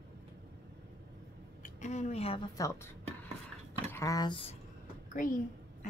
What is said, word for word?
And we have a felt. It has green